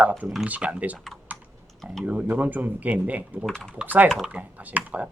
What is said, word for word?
좀 인식이 안 되죠. 요, 요런 좀 게인데, 요걸 복사해서 그냥 다시 해볼까요?